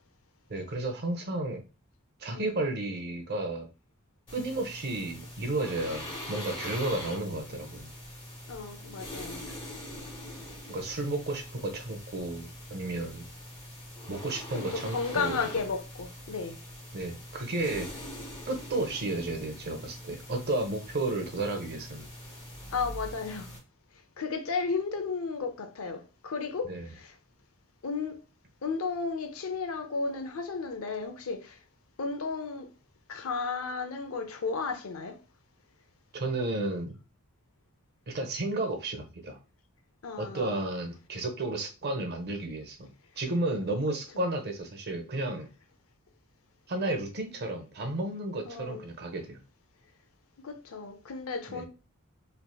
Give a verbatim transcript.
네, 그래서 항상 자기 관리가 끊임없이 이루어져야 뭔가 결과가 나오는 것 같더라고요. 어, 맞아요. 그러니까 술 먹고 싶은 거 참고 아니면 먹고 싶은 거 참고 건강하게 먹고, 네. 네, 그게 끝도 없이 이어져야 돼요. 제가 봤을 때 어떠한 목표를 도달하기 위해서는. 아, 맞아요. 그게 제일 힘든 것 같아요. 그리고 네, 운, 운동이 취미라고는 하셨는데, 혹시 운동 가는 걸 좋아하시나요? 저는 일단 생각 없이 갑니다. 아, 어떠한 계속적으로 습관을 만들기 위해서. 지금은 너무 그쵸. 습관화돼서 사실 그냥 하나의 루틴처럼 밥 먹는 것처럼 어, 그냥 가게 돼요. 그쵸. 근데 네, 저,